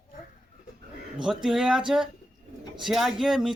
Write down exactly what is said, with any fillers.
ভর্তি হয়ে আছে, সে আজকে